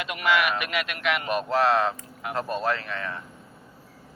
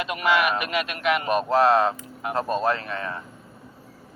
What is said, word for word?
ตรงมาถึงไงถึงกันบอกว่าเขาบอกว่ายังไงอ่ะ